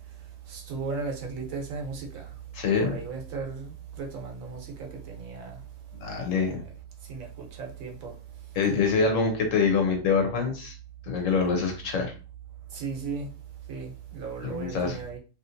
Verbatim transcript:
estuvo en la charlita esa de música. Sí. Por ahí voy a estar retomando música que tenía Dale. eh, sin escuchar tiempo. E- ese álbum que te digo, Meet the Orphans, tengo que lo vuelvas a eschar. Sí, sí, sí, lo, lo voy a Álbumazo. tener ahí.